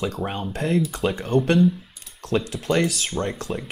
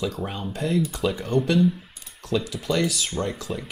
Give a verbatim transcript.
Click round peg, click open, click to place, right click